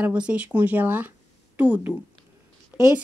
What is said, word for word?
para vocês congelar tudo. Esse